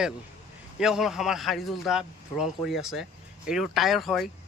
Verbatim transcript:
এখন আমার হাৰিজুলদা ৰং কৰি আছে। এইটো টায়াৰ হয়,